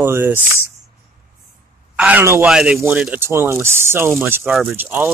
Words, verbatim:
All of this. I don't know why they wanted a toy line with so much garbage. All